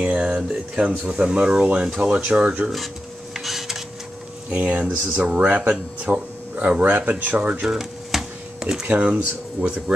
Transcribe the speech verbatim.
and it comes with a Motorola IntelliCharger, and this is a rapid a rapid charger. It comes with a